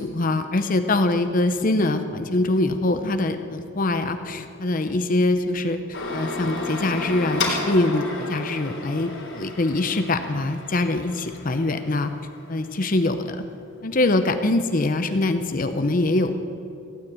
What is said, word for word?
俗哈。而且到了一个新的环境中以后，它的文化呀，它的一些就是，呃，像节假日啊，也是利用节假日来有一个仪式感吧，家人一起团圆呐，呃，其实有的。那这个感恩节啊，圣诞节我们也有